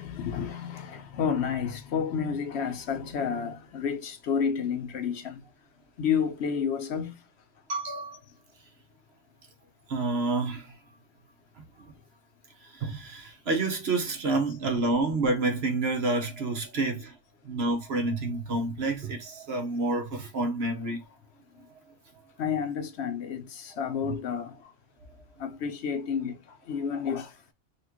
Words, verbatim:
Oh, nice. Folk music has such a rich storytelling tradition. Do you play yourself? Uh, I used to strum along, but my fingers are too stiff now for anything complex. It's uh, more of a fond memory. I understand. It's about uh, appreciating it, even if